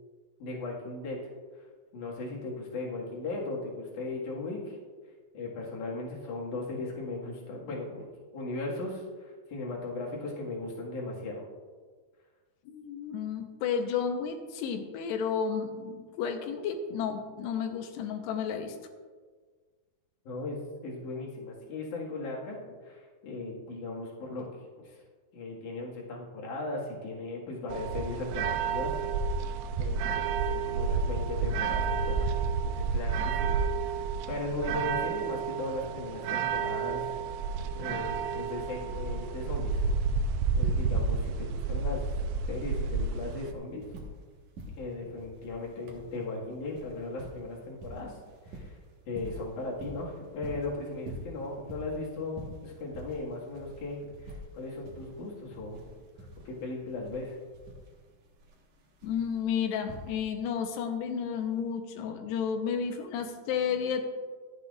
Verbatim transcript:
The Walking Dead. No sé si te guste The Walking Dead o te guste John Wick. Eh, personalmente son dos series que me gustan, bueno, universos cinematográficos que me gustan demasiado. Mm, Pues John Wick sí, pero Walking Dead no, no me gusta, nunca me la he visto. No, es, es buenísima. Sí, es algo larga, eh, digamos, por lo que pues, eh, tiene once temporadas y tiene pues varias series alternativas, eh, unas veinte temporadas en total. Entonces es larguísima. Pero es muy buena serie, más que todas las primeras temporadas, eh, es de, se- eh, es de zombies. Entonces, digamos, si te gustan las series y películas de zombies, eh, definitivamente The Walking Dead, al menos las primeras temporadas, eh, son para ti, ¿no? Eh, lo que si me dices que no, no las has visto, pues cuéntame más o menos qué, cuáles son tus gustos o, o qué películas ves. Mm, Mira, eh, no, zombies no es mucho. Yo me vi fue una serie